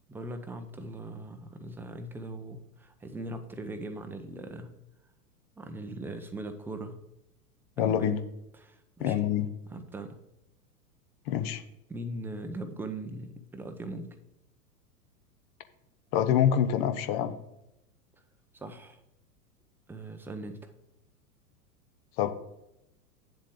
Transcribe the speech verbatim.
بقول لك يا عبد الله، انا زهقان كده وعايزين نلعب تريفيا جيم عن ال عن ال اسمه إيه ده، الكورة. يلا بينا. ماشي، يعني هبدأ أنا. ماشي. مين جاب جون القضية ممكن؟ دلوقتي ممكن كان قفشة يا عم. صح. أه، سألني انت. طب